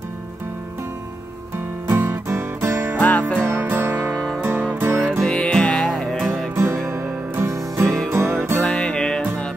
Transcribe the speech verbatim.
I fell in love with the actress. She was playing a